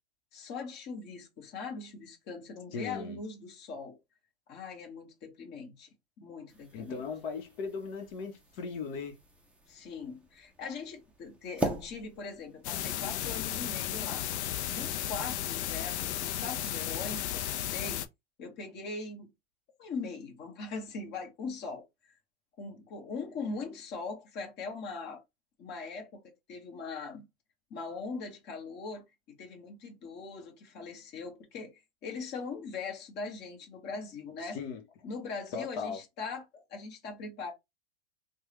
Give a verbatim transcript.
só de chuvisco, sabe, chuviscando, você não vê a Sim. luz do sol. Ai, é muito deprimente, muito Então é um deprimente. país predominantemente frio, né? Sim. A gente, te- eu tive, por exemplo, eu passei quatro anos e meio lá. Nos quatro invernos, nos quatro verões que eu passei, eu peguei um e meio, vamos falar assim, vai, com sol. Com, com- um com muito sol, que foi até uma, uma época que teve uma, uma onda de calor e teve muito idoso que faleceu, porque eles são o inverso da gente no Brasil, né? Sim, No Brasil, a gente total. está a gente está preparado